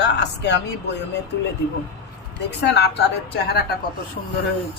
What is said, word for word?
আজকে আমি বয়মে তুলে দিব। দেখছেন আচারের চেহারাটা কত সুন্দর হয়েছে।